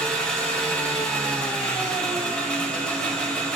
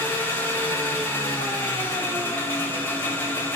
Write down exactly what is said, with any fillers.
(no speech)